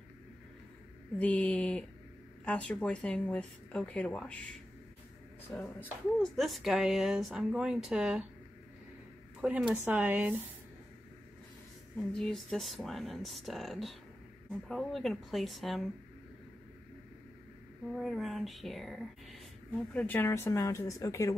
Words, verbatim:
the Astro Boy thing with OK to Wash. So as cool as this guy is, I'm going to put him aside and use this one instead. I'm probably going to place him right around here. I'm going to put a generous amount of this OK to Wash